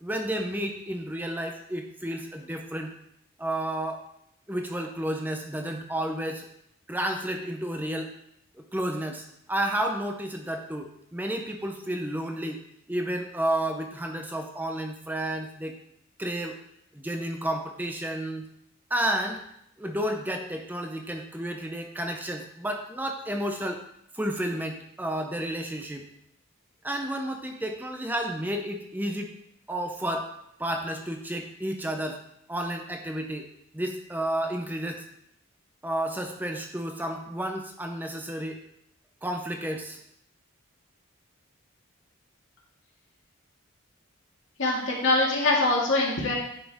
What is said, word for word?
When they meet in real life, it feels different. uh, Virtual closeness doesn't always translate into real closeness. I have noticed that too. Many people feel lonely even uh, with hundreds of online friends. They crave genuine competition, and don't get technology can create a connection but not emotional fulfillment uh, the relationship. And one more thing, technology has made it easy uh, for partners to check each other's online activity. This uh, increases uh, suspense to someone's unnecessary conflicts. Yeah, technology has also influenced